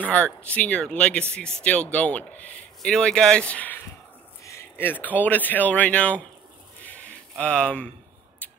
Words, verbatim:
Earnhardt Senior legacy still going. Anyway, guys, it's cold as hell right now. Um,